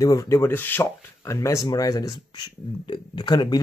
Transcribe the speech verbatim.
They were they were just shocked and mesmerized and just they couldn't believe